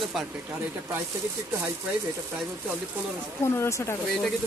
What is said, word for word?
Perfect. আর এটা price থেকে একটু হাই প্রাইস, এটা প্রাইস হচ্ছে অনলি পনেরোশো পনেরোশো টাকা। এটা কিন্তু